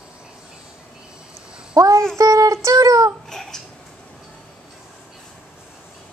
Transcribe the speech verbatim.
Walter Arturo.